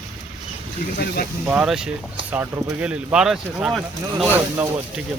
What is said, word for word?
बाराशे साठ रुपये गेलेले. बाराशे साठ, नव्वद नव्वद ठीक आहे.